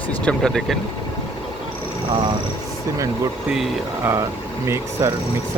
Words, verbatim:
সিস্টেমটা দেখেন, সিমেন্ট ভর্তি মিক্স আর মিক্সার